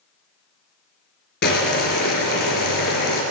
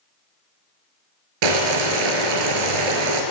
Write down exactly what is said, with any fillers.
(no speech)